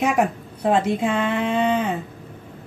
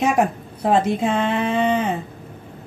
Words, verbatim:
ค่ะก่อนสวัสดีค่ะ